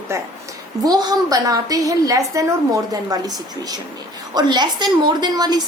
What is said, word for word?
होता है वो हम बनाते हैं लेस देन और मोर देन वाली सिचुएशन में, और लेस देन मोर देन वाली